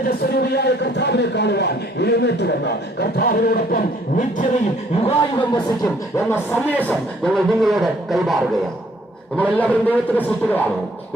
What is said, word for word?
കർത്താവിനെ കാണുവാൻ എഴുന്നേറ്റ് വന്ന കർത്താവിനോടൊപ്പം നിത്യതയിൽ യുഗായുഗം വസിക്കും എന്ന സന്ദേശം ഞങ്ങൾ നിങ്ങളോട് കൈമാറുകയാണ്. നമ്മളെല്ലാവരും ദൈവത്തിന്റെ സൃഷ്ടികളാണ്.